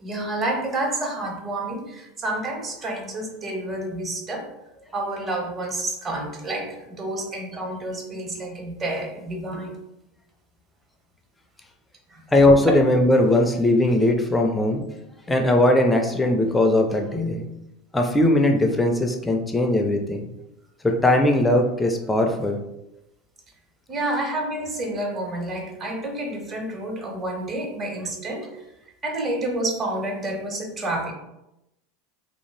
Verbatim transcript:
Yeah, like that's a heartwarming. Sometimes strangers deliver wisdom our loved ones can't. Like those encounters feels like a di- divine. I also remember once leaving late from home and avoid an accident because of that delay. A few minute differences can change everything. So timing love is powerful. Yeah, I have been a similar moment. Like I took a different route of one day by incident, and the later was found out there was a traffic.